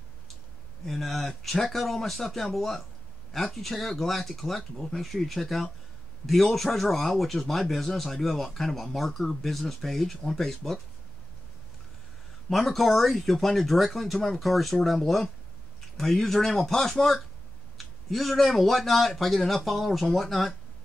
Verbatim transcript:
And uh, check out all my stuff down below. After you check out Galactic Collectibles, make sure you check out The Old Treasure Isle, which is my business. I do have a kind of a marker business page on Facebook. My Mercari, you'll find a direct link to my Mercari store down below. My username on Poshmark, username on Whatnot. If I get enough followers on Whatnot,